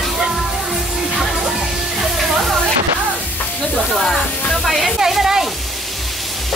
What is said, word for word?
Nó chùa chùa. Cho bày em nhảy vào đây.